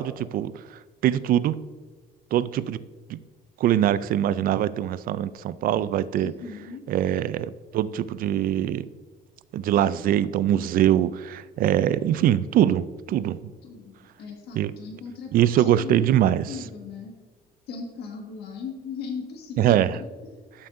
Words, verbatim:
de tipo, tem de tudo, todo tipo de, de culinária que você imaginar, vai ter um restaurante em São Paulo, vai ter é, todo tipo de, de lazer, então museu, é, enfim, tudo, tudo. É, exato. E isso eu gostei demais. Né? Ter um carro lá é impossível. É.